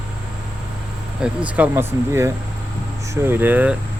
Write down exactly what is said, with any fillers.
Evet, iz kalmasın diye şöyle